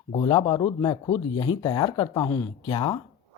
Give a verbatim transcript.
गोला बारूद मैं खुद यहीं तैयार करता हूँ, क्या?